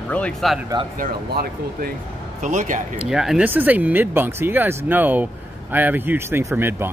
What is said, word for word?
I'm really excited about because there are a lot of cool things to look at here. Yeah, and this is a mid bunk, so you guys know I have a huge thing for mid bunk.